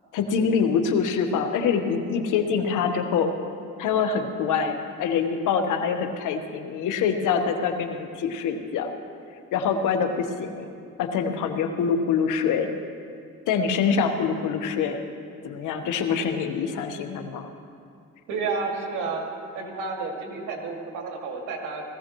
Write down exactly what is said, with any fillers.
他精力无处释放，但是你一一贴近他之后，他又很乖，而且一抱他他又很开心，你一睡觉他就要跟你一起睡觉，然后乖的不行，啊，在你旁边呼噜呼噜睡，在你身上呼噜呼噜睡，怎么样？这是不是你理想型的猫？对呀，是啊，但是他的精力太多，不帮他的话，我带他